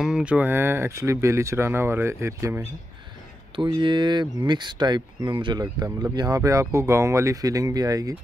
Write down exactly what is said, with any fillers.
हम जो हैं एक्चुअली बेलीचराना वाले एरिया में हैं, तो ये मिक्स टाइप में मुझे लगता है, मतलब यहाँ पे आपको गांव वाली फीलिंग भी आएगी